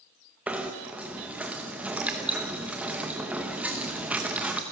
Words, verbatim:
(no speech)